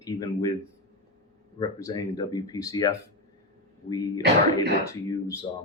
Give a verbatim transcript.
Even with representing the W P C F, we are able to use um,